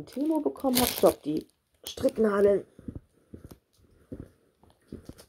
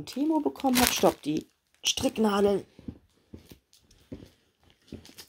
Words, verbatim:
Timo bekommen habe. Stopp, die Stricknadeln.